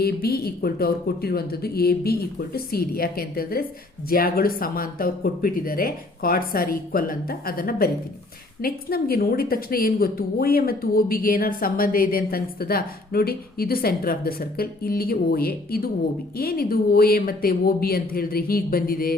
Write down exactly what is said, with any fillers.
A B equal to ಅವ್ರು ಕೊಟ್ಟಿರುವಂತದ್ದು A B equal to C D. ಯಾಕೆ ಅಂತ ಹೇಳಿದ್ರೆ ಜಾಗಳು ಸಮ ಅಂತ ಅವ್ರು ಕೊಟ್ಬಿಟ್ಟಿದ್ದಾರೆ, ಕಾರ್ಡ್ಸ್ ಆರ್ ಈಕ್ವಲ್ ಅಂತ ಅದನ್ನ ಬರಿತೀನಿ. ನೆಕ್ಸ್ಟ್ ನಮಗೆ ನೋಡಿದ ತಕ್ಷಣ ಏನ್ ಗೊತ್ತು, ಓ ಎ ಮತ್ತು ಓ ಬಿಗೆ ಏನಾದ್ರು ಸಂಬಂಧ ಇದೆ ಅಂತ ಅನಿಸ್ತದ ನೋಡಿ. ಇದು ಸೆಂಟರ್ ಆಫ್ ದ ಸರ್ಕಲ್, ಇಲ್ಲಿಗೆ ಓ ಎ, ಇದು ಓ ಬಿ. ಏನಿದು ಓ ಎ ಮತ್ತೆ ಓ ಬಿ ಅಂತ ಹೇಳಿದ್ರೆ ಹೀಗೆ ಬಂದಿದೆ.